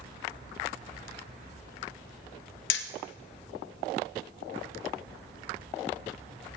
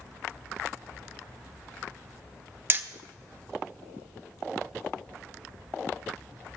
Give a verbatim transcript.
(no speech)